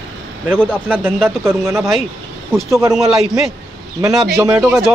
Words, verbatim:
मेरे को तो अपना धंधा तो करूँगा ना भाई, कुछ तो करूँगा लाइफ में। मैंने अब जोमेटो का जॉब